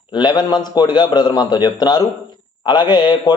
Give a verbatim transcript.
Eleven months కోడిగా brother మనతో చెప్తున్నారు. అలాగే